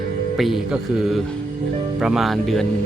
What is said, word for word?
ปีก็คือประมาณเดือน